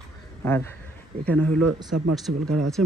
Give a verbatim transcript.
আর এখানে হলো সাবমার্সিবল করা আছে।